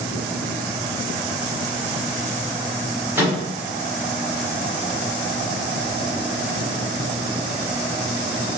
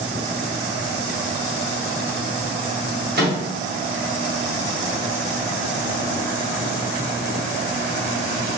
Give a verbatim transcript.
(no speech)